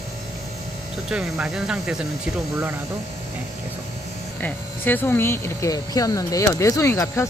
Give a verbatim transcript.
초점이 맞은 상태에서는 뒤로 물러나도 네, 계속 네, 세 송이 이렇게 피었는데요. 네 송이가 펴서